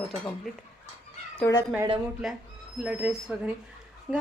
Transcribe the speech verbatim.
होतं कंप्लीट. तेवढ्यात मॅडम उठल्या, आपला ड्रेस वगैरे